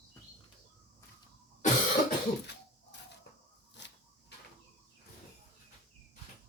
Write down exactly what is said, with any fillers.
(no speech)